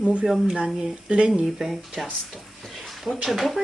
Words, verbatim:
mówią na nie leniwe ciasto. Potrzebować